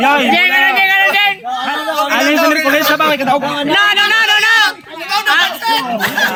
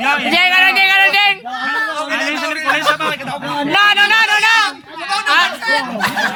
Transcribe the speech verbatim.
Hindi, ganun din, ganun din. No, no, no, no, no.